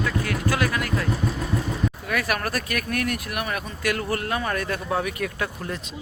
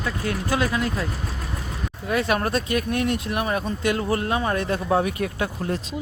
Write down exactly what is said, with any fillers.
খেয়ে নি, চলো এখানেই খাই। গাইস আমরা তো কেক নিয়ে নিয়েছিলাম আর এখন তেল ভরলাম, আর এই দেখো বাবি কেকটা খুলেছি।